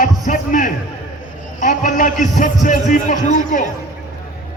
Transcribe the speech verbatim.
आप सब में, आप अल्लाह की सबसे अजीम मखलूक हो।